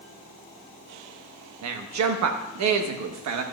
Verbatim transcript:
Now jump up, there's a good fella.